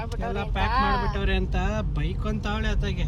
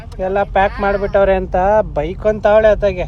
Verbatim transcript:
ಎಲ್ಲ ಪ್ಯಾಕ್ ಮಾಡ್ಬಿಟ್ಟವ್ರೆ ಅಂತ ಬೈಕ್ ಅಂತ ಅವಳೆ ಅತ್ತಾಗೆ